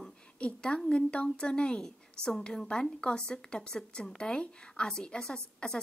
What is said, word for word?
อีกตั้งเงินต้องเจอในส่งถึงปันก่อซึกดับซึกจึงได้อาศิอาศั